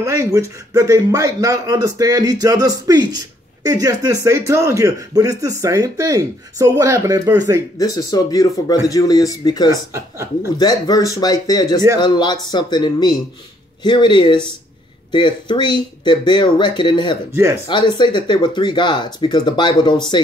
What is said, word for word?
language that they might not understand each other's speech. It just didn't say tongue here, but it's the same thing. So what happened at verse eight? This is so beautiful, Brother Julius, because that verse right there just yeah. unlocks something in me. Here it is. There are three that bear record in heaven. Yes. I didn't say that there were three gods because the Bible don't say